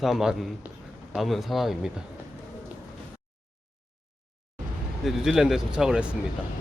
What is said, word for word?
만 남은 상황입니다. 이제 뉴질랜드에 도착을 했습니다.